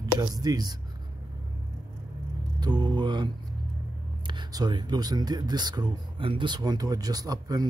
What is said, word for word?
just these to uh, sorry loosen this screw and this one to adjust up and